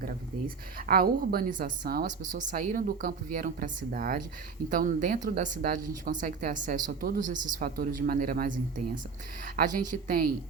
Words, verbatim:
gravidez, a urbanização, as pessoas saíram do campo e vieram para a cidade, então dentro da cidade a gente consegue ter acesso a todos esses fatores de maneira mais intensa. A gente tem